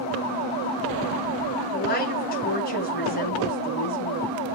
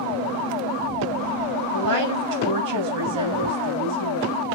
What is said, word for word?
The light of torches resembles the